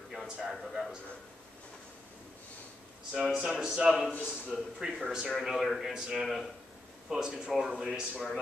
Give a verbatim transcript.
Young's had, but that was it. So December seventh, this is the precursor, another incident, a post-control release where